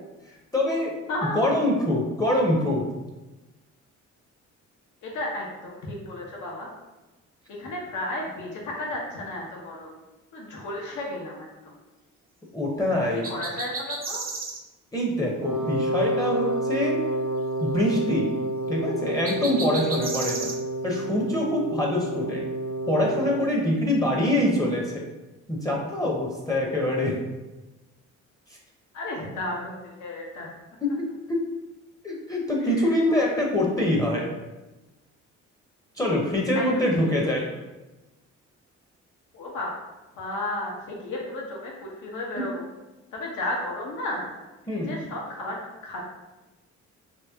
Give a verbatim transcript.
তবে কলঙ্ক কলঙ্ক এটা একদম ঠিক বলেছো বাবা। এখানে প্রায় বেঁচে থাকা যাচ্ছে না, এত বড় ঝলসে গেলাম একদম। ওটাই করা যায় বলো তো। এই দেখো বিষয়টা হচ্ছে বৃষ্টি, ঠিক আছে, একদম পড়াশোনা করে না, আর সূর্য খুব ভালো স্টুডেন্ট, পড়াশোনা করে ডিগ্রি বাড়িয়েই চলেছে, যা তো অবস্থা একেবারে। আরে দারুণ দেখে এটা। তো কিছু কিন্তু একটা করতেই হয়। চলো ফ্রিজের মধ্যে ঢুকে যাই। ও বাবা, সে গিয়ে পুরো জমে কুচি হয়ে বেরোবো। তবে যা গরম না, ফ্রিজের সব খাবার খা